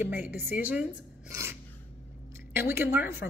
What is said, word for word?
can make decisions and we can learn from